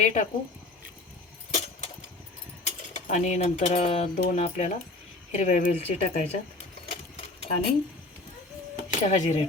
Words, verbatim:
हे टाकू आणि नंतर दोन आपल्याला हिरव्या वेलची टाकायच्यात आणि शहाजिरे